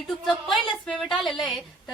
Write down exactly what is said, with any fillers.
युट्यूबचं पहिलंच पेमेंट आलेलं आहे.